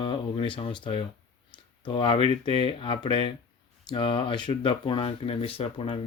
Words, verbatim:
ઓગણીસ અંશ થયો. તો આવી રીતે આપણે અશુદ્ધ અપૂર્ણાંક અને મિશ્ર પૂર્ણાંક